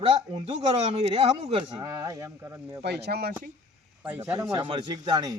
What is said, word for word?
આપડા ઊંધું કરવાનું એ રે હમું કરશે. હા એમ કરો ને પૈસા મળશે. પૈસા તો મળશે જાણી